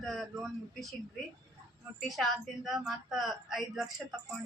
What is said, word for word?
Loan ಮುಟ್ಟಿಸಿನ್ರಿ. ಮುಟ್ಟಿಸಿ ಆದಿಂದ ಮತ್ತ ಐದು ಲಕ್ಷ ತಕೊಂಡೆ.